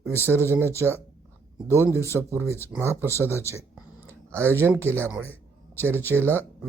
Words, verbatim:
विसर्जनाच्या दोन दिवसापूर्वीच महाप्रसादाचे आयोजन केल्यामुळे चर्चेला